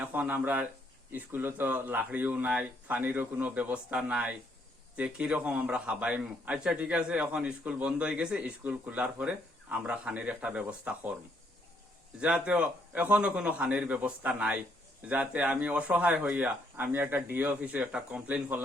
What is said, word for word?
এখন আমরা স্কুলে তো লাকড়িও নাই, পানিরও কোনো ব্যবস্থা নাই, যে কিরকম আমরা খাবাইম। আচ্ছা ঠিক আছে, এখন স্কুল বন্ধ হয়ে গেছে, স্কুল খোলার পরে আমরা খানির একটা ব্যবস্থা করব। যাতে এখনো কোনো খানির ব্যবস্থা নাই, যাতে আমি অসহায় হইয়া আমি একটা ডিও অফিসে একটা কমপ্লেন করলাম।